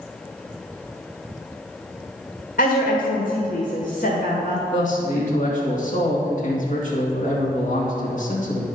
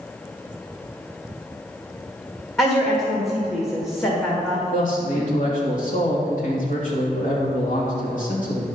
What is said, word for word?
As Your Excellency pleases, said Manuel. Thus, the intellectual soul contains virtually whatever belongs to the sensible